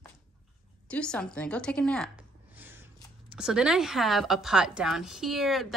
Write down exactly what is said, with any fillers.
Do something, go take a nap. So then I have a pot down here